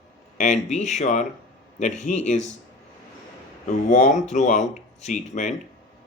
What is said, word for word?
and be sure that he is warm throughout treatment.